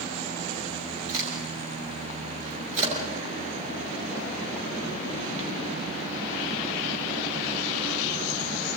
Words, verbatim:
(no speech)